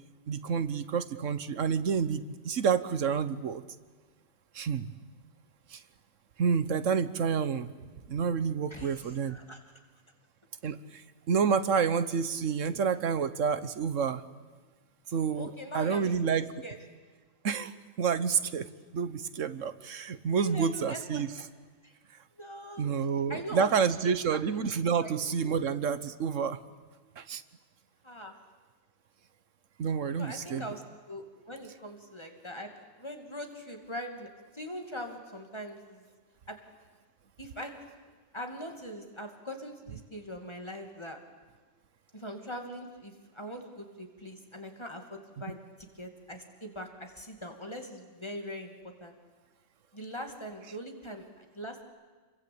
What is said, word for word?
the country, across the country, and again, the, you see that cruise around the world. Hmm, Titanic triumph, it not really work well for them. And no matter how you want to swim, you enter that kind of water, it's over. So Okay, now I don't you're really making me like. scared. Why are you scared? Don't be scared now. Most Yes, boats are why do I? safe. No, I No, that kind of situation, even if you know how to swim more than that, it's over. ah, Don't worry, don't but be I think I'll scared. still go when it comes to like that. I when road trip, right? To even travel sometimes is I, if I I've noticed I've gotten to this stage of my life that if I'm traveling, if I want to go to a place and I can't afford to buy the ticket, I stay back, I sit down, unless it's very, very important. The last time, the only time, the last